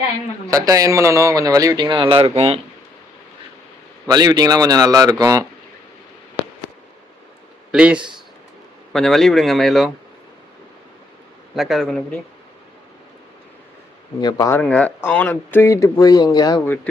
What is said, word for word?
சட்டை அயன் பண்ணணும். கொஞ்சம் வலி விட்டிங்கன்னா நல்லாயிருக்கும். வலி விட்டிங்கன்னா கொஞ்சம் நல்லாயிருக்கும். ப்ளீஸ் கொஞ்சம் வலி விடுங்க மேலோ. இல்லக்காது கொஞ்சம் இப்படி இங்கே பாருங்கள். அவனை தூக்கிட்டு போய் எங்கேயாவது விட்டு